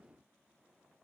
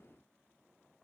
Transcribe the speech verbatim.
(no speech)